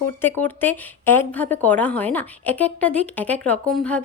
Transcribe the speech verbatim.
করতে করতে একভাবে করা হয় না, এক একটা দিক এক এক রকমভাবে